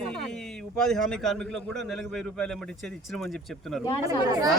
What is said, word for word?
ఈ ఉపాధి హామీ కార్మికులకు కూడా నెలకు వెయ్యి రూపాయలు ఏమిటి ఇచ్చేది ఇచ్చినామని చెప్పి చెప్తున్నారు.